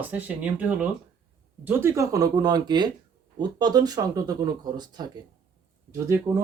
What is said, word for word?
আছে সেই নিয়মটি হলো, যদি কখনো কোনো অঙ্কে উৎপাদন সংক্রান্ত কোনো খরচ থাকে, যদি কোনো